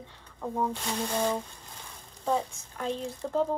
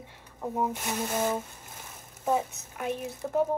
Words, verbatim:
a long time ago, but I used the bubble